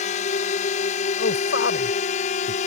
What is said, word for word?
Oh, Fabi.